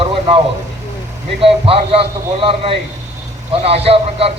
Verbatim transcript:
सर्व नाव मी काही फार जास्त बोलणार नाही, पण अशा प्रकारचे